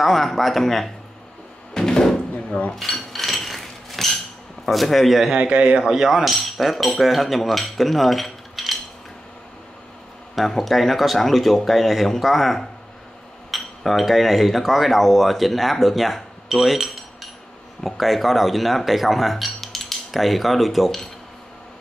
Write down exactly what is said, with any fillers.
sáu ha, ba trăm ngàn. Rồi. Rồi tiếp theo về hai cây hỏi gió nè, test ok hết nha mọi người, kính hơi. Nè, một cây nó có sẵn đuôi chuột, cây này thì không có ha. Rồi cây này thì nó có cái đầu chỉnh áp được nha, chú ý. Một cây có đầu chỉnh áp, cây không ha. Cây thì có đuôi chuột.